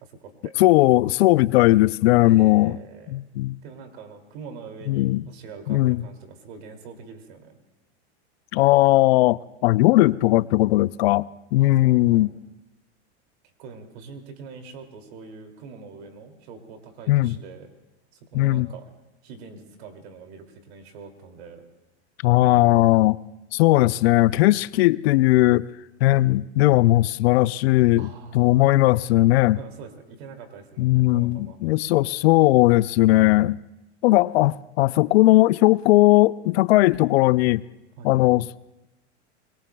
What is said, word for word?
あそこって。そう、そうみたいですね、もえー、でもなんかあの雲の上う。うにん。星が浮かんでる感うん。じとかすごい幻想的ですよね。ああ、あ、夜とかってことですか。うあ、そう。ん。結構でも個人的な印象だとそういう雲の上の標高高い都市うん。でそこうん。のなんか非現実感みたいなのが魅力的な印象だったんで。ああ、そうですね。景色っていう点ではもう素晴らしいとあ思いますよね。あ、うん、そうですね、行けなかったですうね、たまたま。ん、そう、そうですね。なんか、あ、あそこの標高高いところに、はい。あの、